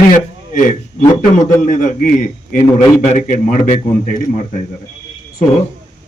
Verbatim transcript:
ಮೊಟ್ಟ ಮೊದಲನೇದಾಗಿ ಏನು ರೈಲ್ ಬ್ಯಾರಿಕೇಡ್ ಮಾಡಬೇಕು ಅಂತ ಹೇಳಿ ಮಾಡ್ತಾ ಇದ್ದಾರೆ. ಸೊ